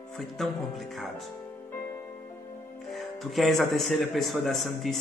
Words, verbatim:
Foi tão complicado. Tu que és a terceira pessoa da Santíssima